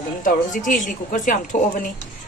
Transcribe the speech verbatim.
ꯑꯗꯨꯝ ꯇꯧꯔꯒ ꯍꯧꯖꯤꯛꯇꯤ ꯏꯗꯂꯤ ꯀꯨꯀꯔꯁꯨ ꯌꯥꯝ ꯊꯣꯛꯑꯕꯅꯤ